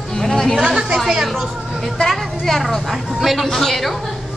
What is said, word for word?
Bueno, trágate ese arroz. Trágate ese arroz. Me lo ingiero.